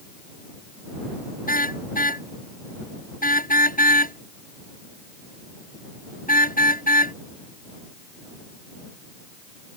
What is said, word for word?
(no speech)